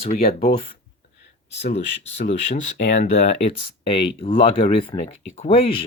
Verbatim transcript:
So we get both solution, solutions, and uh, it's a logarithmic equation.